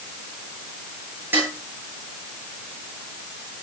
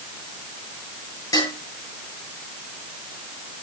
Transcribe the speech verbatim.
(no speech)